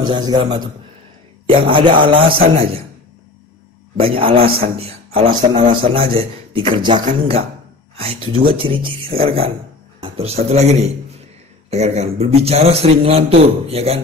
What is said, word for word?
segala macam. Yang ada alasan aja. Banyak alasan dia. Alasan-alasan aja dikerjakan enggak. Nah itu juga ciri-ciri rekan-rekan. Nah, terus satu lagi nih rekan-rekan, berbicara sering ngelantur, ya kan?